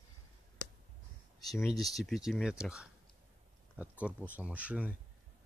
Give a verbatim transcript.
в семидесяти пяти метрах от корпуса машины